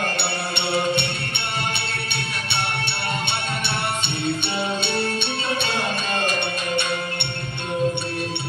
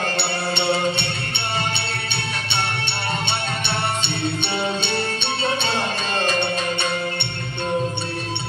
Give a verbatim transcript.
(no speech)